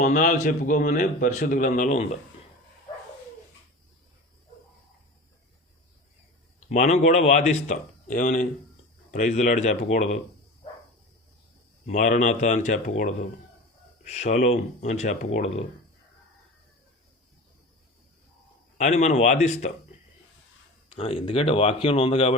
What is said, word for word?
వందనాలు చెప్పుకోమనే పరిశుద్ధ గ్రంథంలో ఉంది. మనం కూడా వాదిస్తాం ఏమని, ప్రైజ్ ది లార్డ్ చెప్పకూడదు, మారనాథ అని చెప్పకూడదు, షలోమ్ అని చెప్పకూడదు అని మనం వాదిస్తాం. ఎందుకంటే వాక్యంలో ఉంది కాబట్టి.